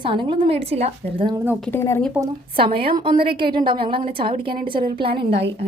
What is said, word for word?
സാധനങ്ങളൊന്നും മേടിച്ചില്ല, വെറുതെ നമ്മൾ നോക്കിയിട്ട് ഇങ്ങനെ ഇറങ്ങിപ്പോന്നു. സമയം ഒന്നരയൊക്കെ ആയിട്ടുണ്ടാവും. ഞങ്ങൾ അങ്ങനെ ചായ കുടിക്കാനായിട്ട് ചെറിയൊരു പ്ലാൻ ഉണ്ടായി.